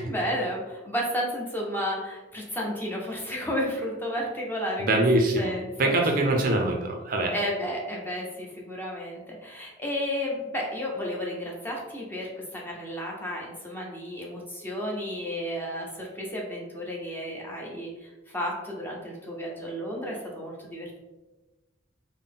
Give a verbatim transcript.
Bene, abbastanza insomma frizzantino forse come frutto, particolare Bellissimo. consistenza. Peccato che non c'è da noi però, vabbè. Eh beh, eh beh, sì, sicuramente. Ehm, beh, io volevo ringraziarti per questa carrellata, insomma, di emozioni e, uhm, sorprese e avventure che hai fatto durante il tuo viaggio a Londra, è stato molto divert